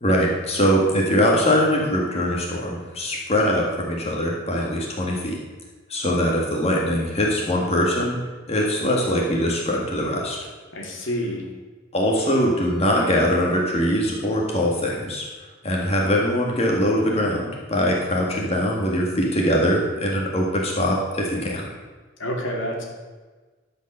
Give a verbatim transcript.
Right. So if you're outside in a group during a storm, spread out from each other by at least twenty feet so that if the lightning hits one person, it's less likely to spread to the rest. I see. Also, do not gather under trees or tall things, and have everyone get low to the ground by crouching down with your feet together in an open spot if you can. Okay, that's